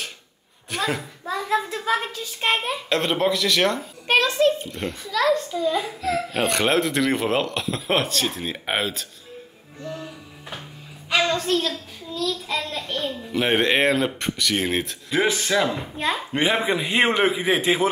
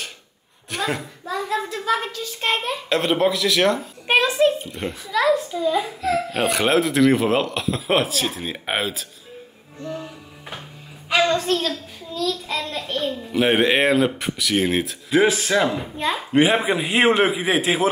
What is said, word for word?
Mag, mag ik even de bakketjes kijken? Even de bakketjes, ja? Kan je nog steeds luisteren? Ja, het geluid doet in ieder geval wel. Het ziet er niet uit. En dan zie je de p niet en de e niet. Nee, de e en de p zie je niet. Dus Sam, ja? Nu heb ik een heel leuk idee. Tegenwoordig